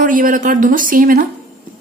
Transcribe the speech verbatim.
और ये वाला कार्ड दोनों सेम है ना,